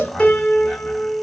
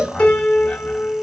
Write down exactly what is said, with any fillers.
soal Mbak Nana.